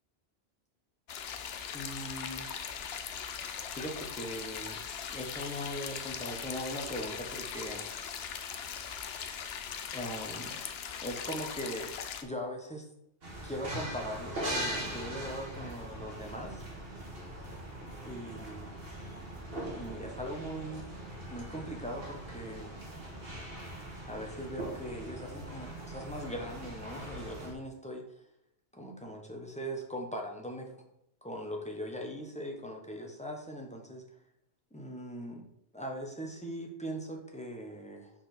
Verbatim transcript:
Mm, Fíjate que eso no había pensado, es una buena pregunta porque am, es como que yo a veces quiero compararme con lo que yo veo con los demás y, y es algo muy, muy complicado porque a veces veo que ellos hacen como cosas más grandes, ¿no? Y yo también estoy como que muchas veces comparándome con lo que yo ya hice y con lo que ellos hacen, entonces mm, a veces sí pienso que